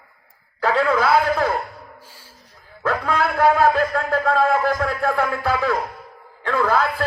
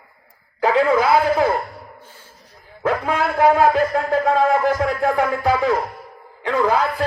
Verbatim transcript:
કાકેનો રાજ હતો વર્તમાન કાળમાં બે ત્રણ ટકા આવા ગોપર અત્યાચાર થતો એનું રાજ